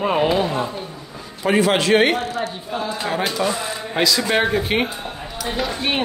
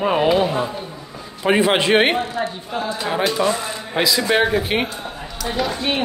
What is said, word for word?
Uma honra. Pode invadir aí? Pode invadir, fica à vontade. Caralho, tá. Iceberg aqui.